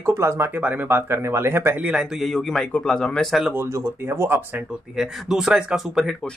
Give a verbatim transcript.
Mycoplasma के बारे में बात करने वाले हैं। पहली लाइन तो यही होगी, माइकोप्लाज्मा में सेल वॉल जो होती है वो एब्सेंट होती है। दूसरा इसका सुपरहिट क्वेश्चन